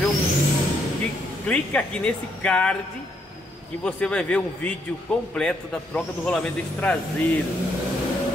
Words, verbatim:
Que clica aqui nesse card que você vai ver um vídeo completo da troca do rolamento desse traseiro.